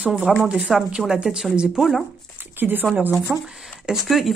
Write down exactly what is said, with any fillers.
sont vraiment des femmes qui ont la tête sur les épaules, hein, qui défendent leurs enfants. Est-ce qu'il